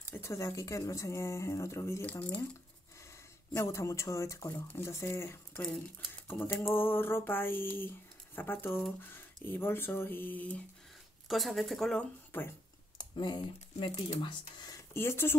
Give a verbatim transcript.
Esto de aquí, que lo enseñé en otro vídeo también. Me gusta mucho este color. Entonces, pues como tengo ropa y zapatos y bolsos y cosas de este color, pues me, me pillo más. Y esto es un